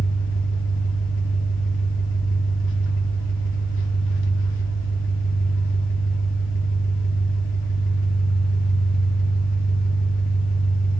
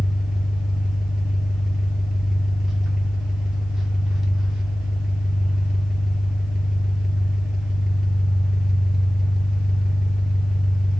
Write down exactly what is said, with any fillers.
(no speech)